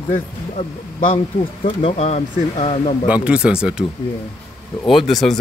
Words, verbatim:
This uh, Bang two no um, sin, uh, number Bang two, two sensor two. Yeah. All the sensors